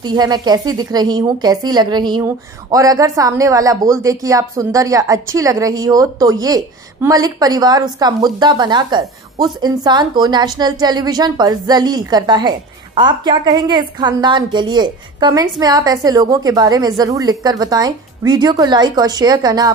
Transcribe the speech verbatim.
है, मैं कैसी दिख रही हूँ, कैसी लग रही हूँ। और अगर सामने वाला बोल दे कि आप सुंदर या अच्छी लग रही हो, तो ये मलिक परिवार उसका मुद्दा बनाकर उस इंसान को नेशनल टेलीविजन पर जलील करता है। आप क्या कहेंगे इस खानदान के लिए? कमेंट्स में आप ऐसे लोगों के बारे में जरूर लिखकर बताएं। वीडियो को लाइक और शेयर करना